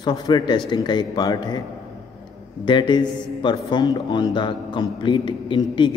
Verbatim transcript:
software testing का एक part है that is performed on the complete integration